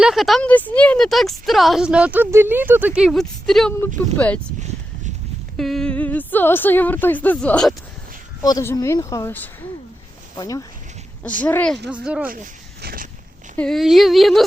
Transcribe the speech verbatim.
Бляха, там, де сніг, не так страшно, а тут, де літо, такий от стрьомно пипець. Саша, я вертаюсь назад. О, ти вже мені хаваєш. Поняв? Жри на здоров'я. Я, я